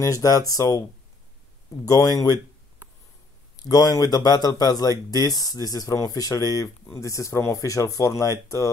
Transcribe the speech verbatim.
finish that. So going with going with the battle pass like this, this is from officially this is from official Fortnite uh,